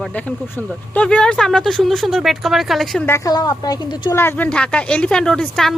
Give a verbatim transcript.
দেখেন খুব সুন্দর। তো ভিউয়ার্স আমরা তো সুন্দর সুন্দর বেড কভারের কালেকশন দেখালাম, আপনারা কিন্তু চলে আসবেন ঢাকা এলিফ্যান্ট রোড স্টান